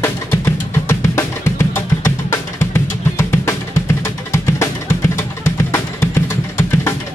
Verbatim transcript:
(no speech)